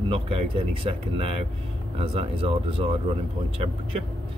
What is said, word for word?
knock out any second now, as that is our desired running point temperature.